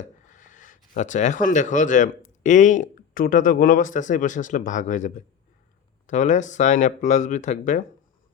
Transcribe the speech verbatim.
আচ্ছা এখন দেখো যে এই টুটা তো গুণ অবস্থায় আছে, এই পাশে আসলে ভাগ হয়ে যাবে, তাহলে সাইন এ প্লাস বি থাকবে